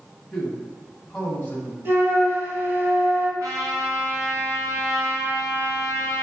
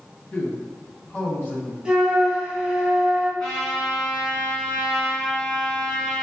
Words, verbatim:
two, homes and